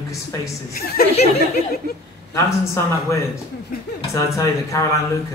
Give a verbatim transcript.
Lucas faces. That doesn't sound that weird until I tell you that Caroline Lucas